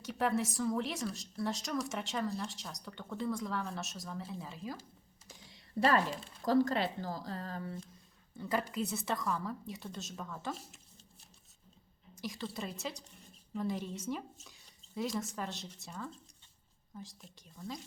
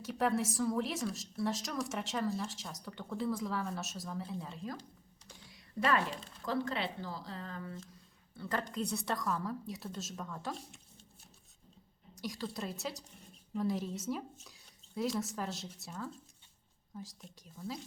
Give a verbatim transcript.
такий певний символізм, на що ми втрачаємо наш час, тобто куди ми зливаємо нашу з вами енергію. Далі, конкретно, е, картки зі страхами, їх тут дуже багато. Їх тут тридцять, вони різні, з різних сфер життя. Ось такі вони.